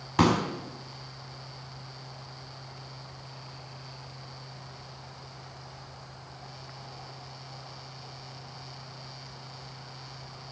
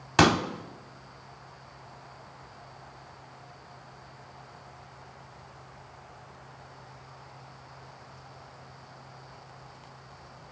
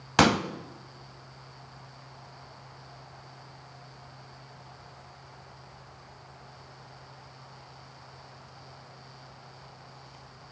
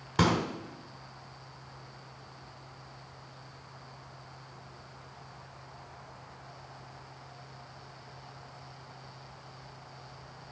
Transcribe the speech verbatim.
(no speech)